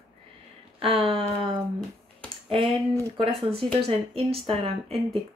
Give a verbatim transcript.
Um, en corazoncitos en Instagram, en TikTok.